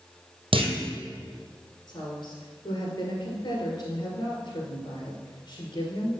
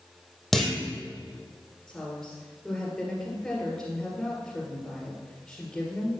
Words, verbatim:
Sallust, who had been a Confederate and had not turned by it, should give him